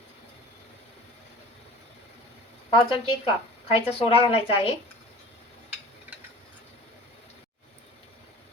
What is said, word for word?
पाव चमचे इतका खायचा सोडा घालायचा आहे.